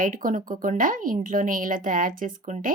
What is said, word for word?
బయట కొనుక్కోకుండా ఇంట్లోనే ఇలా తయారు చేసుకుంటే